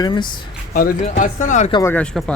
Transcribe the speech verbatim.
Aracı açsana arka bagaj kapağı.